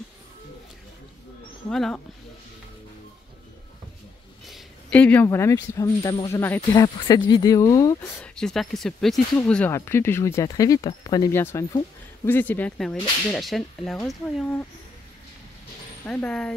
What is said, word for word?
Voilà. Et bien voilà mes petites femmes d'amour, je vais m'arrêter là pour cette vidéo. J'espère que ce petit tour vous aura plu. Puis je vous dis à très vite. Prenez bien soin de vous. Vous étiez bien avec Nawel de la chaîne La Rose d'Orient. Bye bye.